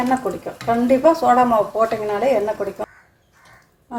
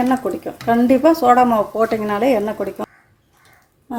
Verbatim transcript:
எண்ணெய் குடிக்கும். கண்டிப்பாக சோடா மாவு போட்டிங்கனாலே எண்ணெய் குடிக்கும்.